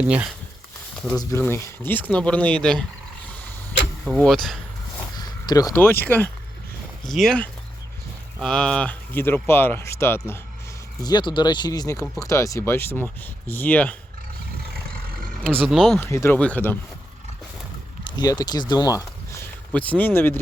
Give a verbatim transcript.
Сьогодні розбірний диск наборний йде. От. Трьохточка є, а гідропара штатна. Є тут, до речі, різні комплектації. Бачите, є з одним гідровиходом, є такі з двома. По ціні на відрізку